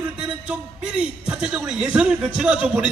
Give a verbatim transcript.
그럴 때는 좀 미리 자체적으로 예선을 거쳐가지고 보내.